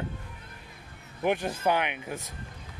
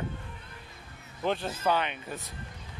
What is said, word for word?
which is fine, because